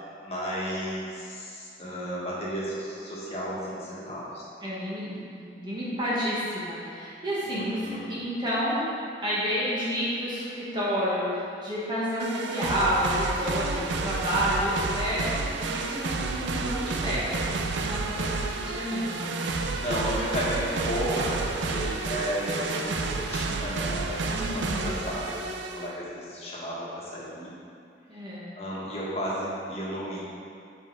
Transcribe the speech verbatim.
mais, hã, bateria so social, assim, de centavos. É limi limitadíssima. E assim, Uhum. então a ideia de ir para o escritório, de fazer um happy hour depois do trabalho, eh, isso não não te pega, isso não é uma coisa que te anima? Não, não me pega nem um pouco, porque, eh, eu tinha, né, uma Uhum. criançada, os colegas eles chamavam pra sair, Hã. hã, e eu quase e eu não ia.